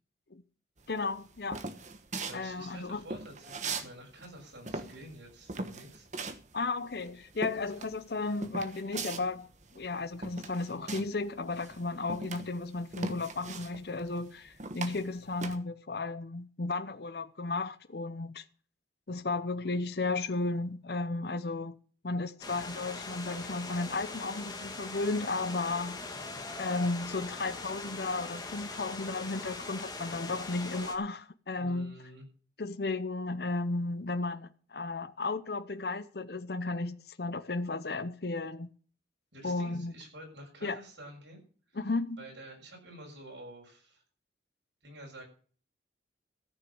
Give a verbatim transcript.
Genau, ja. Ähm, also halt vor, tatsächlich mal nach Kasachstan zu gehen jetzt demnächst. Ah, okay. Ja, also Kasachstan waren wir nicht, aber ja, also Kasachstan ist auch riesig, aber da kann man auch, je nachdem, was man für einen Urlaub machen möchte. Also in Kirgisistan haben wir vor allem einen Wanderurlaub gemacht und das war wirklich sehr schön. Ähm, also man ist zwar in Deutschland, sag ich mal, von den Alpen auch ein bisschen verwöhnt, aber ähm, so dreitausender oder fünftausender im Hintergrund hat man dann doch nicht immer. Ähm, mm. Deswegen, ähm, wenn man äh, Outdoor begeistert ist, dann kann ich das Land auf jeden Fall sehr empfehlen. Das und, Ding ist, ich wollte nach Kasachstan ja. gehen, mhm. weil der, ich habe immer so auf Dinger sagt,